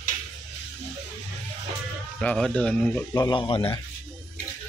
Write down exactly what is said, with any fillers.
เราเดินเลาะๆก่อนนะ